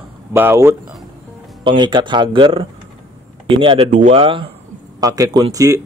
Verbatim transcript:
baut pengikat hager. Ini ada dua, pakai kunci